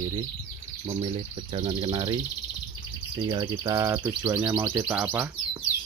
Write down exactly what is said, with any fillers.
Diri memilih pejantan kenari. Tinggal kita tujuannya mau cetak apa.